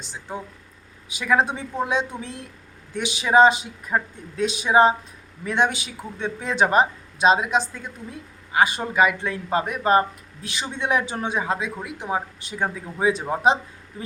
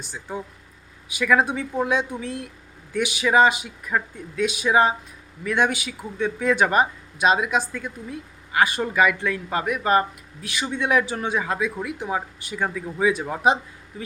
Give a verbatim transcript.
তো সেখানে তুমি পড়লে তুমি দেশ সেরা শিক্ষার্থী দেশ সেরা মেধাবী শিক্ষকদের পেয়ে যাবা, যাদের কাছ থেকে তুমি আসল গাইডলাইন পাবে বা বিশ্ববিদ্যালয়ের জন্য যে হাতে খড়ি তোমার সেখান থেকে হয়ে যাবে। অর্থাৎ তুমি